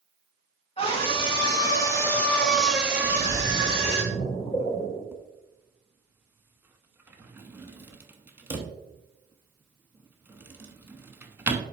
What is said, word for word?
(no speech)